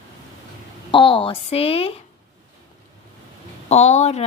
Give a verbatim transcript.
औ से औरत,